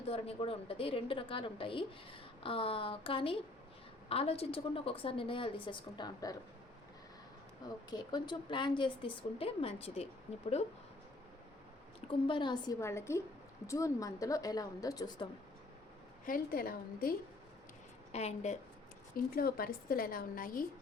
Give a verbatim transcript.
ధోరణి కూడా ఉంటుంది. రెండు రకాలు ఉంటాయి. కానీ ఆలోచించకుండా ఒక్కొక్కసారి నిర్ణయాలు తీసేసుకుంటూ ఉంటారు. ఓకే, కొంచెం ప్లాన్ చేసి తీసుకుంటే మంచిది. ఇప్పుడు కుంభరాశి వాళ్ళకి జూన్ మంత్లో ఎలా ఉందో చూస్తాం. హెల్త్ ఎలా ఉంది అండ్ ఇంట్లో పరిస్థితులు ఎలా ఉన్నాయి,